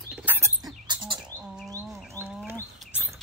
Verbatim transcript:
(no speech)